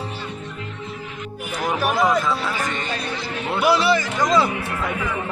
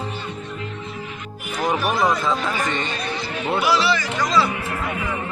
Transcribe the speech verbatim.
Four ball, tatang sih. Bodoh.